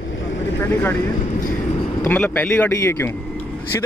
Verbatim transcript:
मेरी पहली गाड़ी है। तो मतलब पहली गाड़ी ये क्यों?